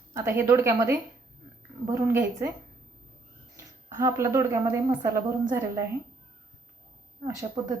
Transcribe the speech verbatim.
आता हे दोडक्यामध्ये भरून घ्यायचं आहे. हा आपला दोडक्यामध्ये मसाला भरून झालेला आहे. अशा पद्धतीने